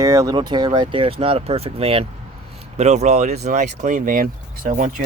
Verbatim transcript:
A little tear right there. It's not a perfect van, but overall it is a nice clean van. So once you